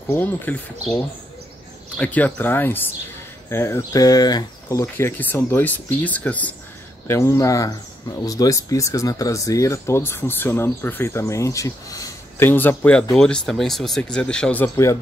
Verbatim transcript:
como que ele ficou. Aqui atrás, é, eu até coloquei aqui, são dois piscas, tem um na, os dois piscas na traseira, todos funcionando perfeitamente. Tem os apoiadores também, se você quiser deixar os apoiadores